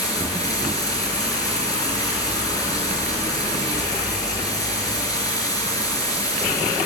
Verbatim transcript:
(no speech)